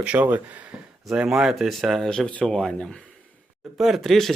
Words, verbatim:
якщо ви займаєтеся живцюванням. Тепер трішечки